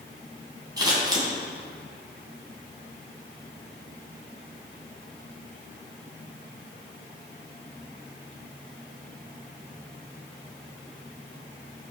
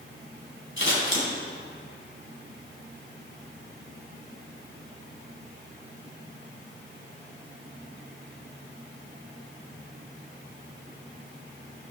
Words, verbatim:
(no speech)